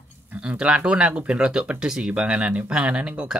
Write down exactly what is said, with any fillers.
Tlatun aku ben rodok pedes iki panganane. Panganane kok gak